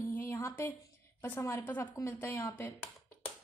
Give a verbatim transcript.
नहीं है। यहाँ पे बस हमारे पास आपको मिलता है यहाँ पे